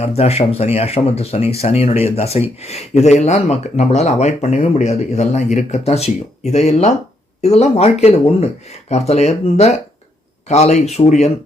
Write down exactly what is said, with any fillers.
அர்த்தாஷ்டம சனி, அஷ்டமத்து சனி, சனியினுடைய தசை, இதையெல்லாம் நமக்கு நம்மளால் அவாய்ட் பண்ணவே முடியாது. இதெல்லாம் இருக்கத்தான் செய்யும். இதையெல்லாம் இதெல்லாம் வாழ்க்கையில் ஒன்று. கார்த்தால இருந்த காலை சூரியன்